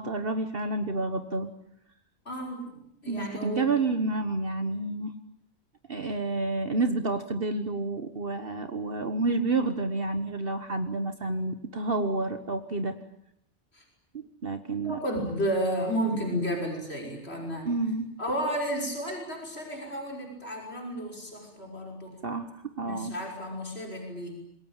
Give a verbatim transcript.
تقرّبي فعلًا بيبقى غدّار. آه، يعني لكن و الجبل ما يعني آآ الناس بتقعد في ضِل و و و ومش بيغدر يعني غير لو حد مثلًا اتهوّر أو كده. لكن أعتقد ممكن الجبل زيِّك أنا إمم. هو السؤال ده مشابه أوي لبتاع الرمل والصخر برضه، صح، مش آه. عارفة مشابه ليه.